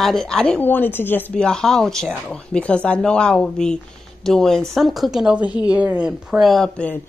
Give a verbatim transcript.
I, I didn't want it to just be a haul channel, because I know I will be doing some cooking over here and prep and